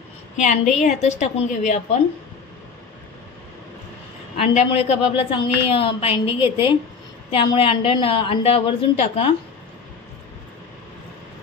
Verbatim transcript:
हे अंडेही ह्यातच टाकून घेऊया आपण. अंड्यामुळे कबाबला चांगली बाइंडिंग येते, त्यामुळे अंडा अंडा आवर्जून टाका.